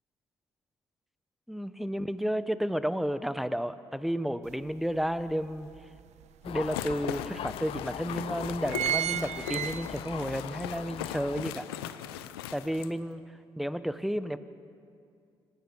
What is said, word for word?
Ừm, hình như mình chưa chưa từng ở trong ở trạng thái đó, tại vì mỗi quyết định mình đưa ra đều đều là từ xuất phát từ chính bản thân mình, và mình đã nếu mà mình đã quyết định thì mình sẽ không hối hận hay là mình sợ gì cả. Tại vì mình nếu mà trước khi nếu